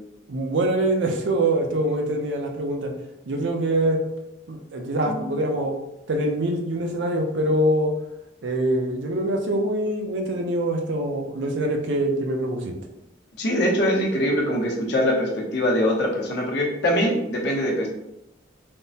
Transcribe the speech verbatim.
Bueno, qué lindo, estuvo, estuvo muy entretenidas las preguntas. Yo creo que eh, quizás podríamos tener mil y un escenarios, pero eh, yo creo que ha sido muy, muy entretenido esto, los escenarios que, que me propusiste. Sí, de hecho es increíble como que escuchar la perspectiva de otra persona, porque también depende de